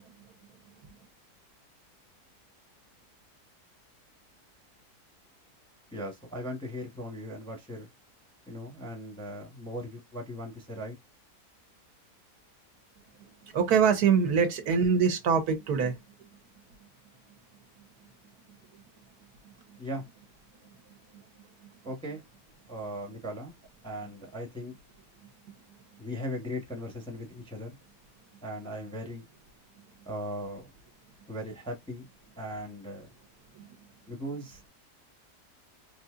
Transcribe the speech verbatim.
Yeah, so I want to hear from you and what's your, you know, and uh, more you, what you want to say, right? Okay, Wasim, let's end this topic today. Yeah, okay, uh, Mikala, and I think we have a great conversation with each other, and I'm very, uh, very happy, and uh, because